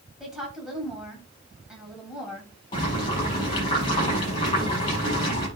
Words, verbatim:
They talked a little more, and a little more.